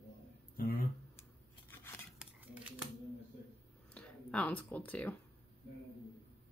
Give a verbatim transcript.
Mm-hmm. That one's cool too.